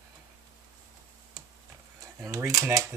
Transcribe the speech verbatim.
and reconnect the